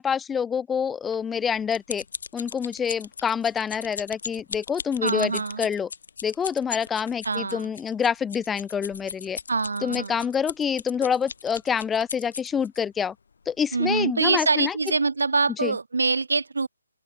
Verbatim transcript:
पाँच लोगों को अ, मेरे अंडर थे, उनको मुझे काम बताना रहता था कि देखो तुम वीडियो हाँ, एडिट हाँ। कर लो, देखो तुम्हारा काम है कि तुम हाँ। ग्राफ़िक डिज़ाइन कर लो मेरे लिए, हाँ, तुम एक हाँ। काम करो कि तुम थोड़ा बहुत अ, कैमरा से जाके शूट करके आओ। तो हुँ, इसमें हुँ। तो एकदम ये ऐसा सारी ना कि चीज़ें मतलब आप जी। मेल के थ्रू